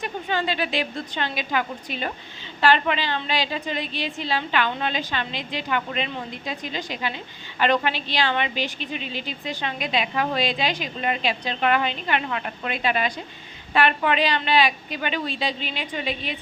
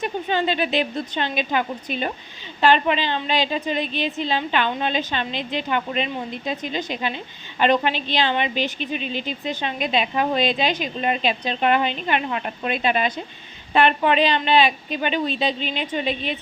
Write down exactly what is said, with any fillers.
খুব সম্ভবত এটা দেবদূত সঙ্গে ঠাকুর ছিল। তারপরে আমরা এটা চলে গিয়েছিলাম টাউন হলের সামনের যে ঠাকুরের মন্দিরটা ছিল সেখানে, আর ওখানে গিয়ে আমার বেশ কিছু রিলেটিভসের সঙ্গে দেখা হয়ে যায়, সেগুলো আর ক্যাপচার করা হয়নি কারণ হঠাৎ করেই তারা আসে। তারপরে আমরা একেবারে উইদা গ্রিনে চলে গিয়েছি।